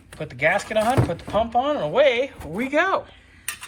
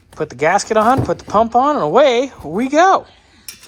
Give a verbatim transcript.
Put the gasket on, put the pump on, and away we go.